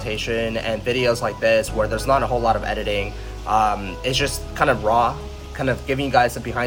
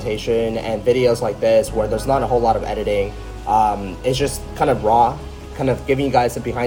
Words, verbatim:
and videos like this where there's not a whole lot of editing. Um, it's just kind of raw, kind of giving you guys a behind